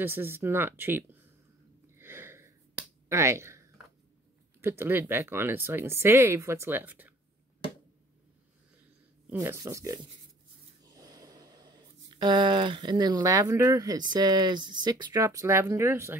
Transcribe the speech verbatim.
This is not cheap. Alright. Put the lid back on it so I can save what's left. That smells good. Uh, and then lavender. It says six drops lavender. So